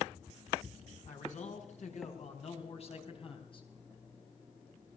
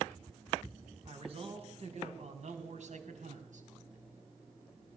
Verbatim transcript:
I resolve to go on no more sacred hunts.